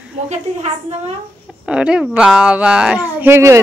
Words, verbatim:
মুখে থেকে হাত নামাও। ওরে বাবা হেভি